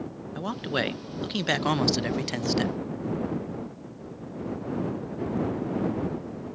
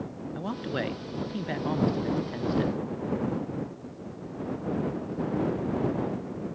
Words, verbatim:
I walked away, looking back almost at every tense step.